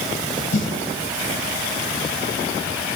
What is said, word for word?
(no speech)